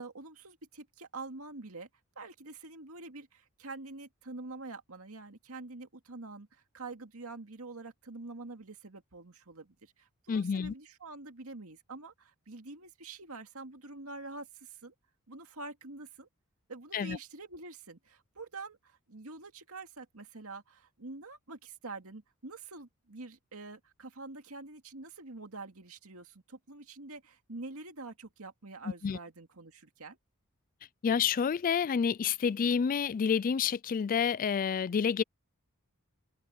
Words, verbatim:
Eee, olumsuz bir tepki alman bile belki de senin böyle bir kendini tanımlama yapmana, yani, kendini utanan, kaygı duyan biri olarak tanımlamana bile sebep olmuş olabilir. Hı Bunun hı. sebebini şu anda bilemeyiz ama bildiğimiz bir şey var. Sen bu durumdan rahatsızsın, bunun farkındasın ve bunu Evet. değiştirebilirsin. Buradan yola çıkarsak mesela ne yapmak isterdin? Nasıl bir, eee, kafanda kendin için nasıl bir model geliştiriyorsun? Toplum içinde neleri daha çok yapmayı Hı hı. arzulardın konuşurken? Ya, şöyle, hani, istediğimi dilediğim şekilde, eee, dile ge